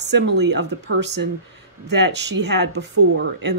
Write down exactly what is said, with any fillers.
simile of the person that she had before. And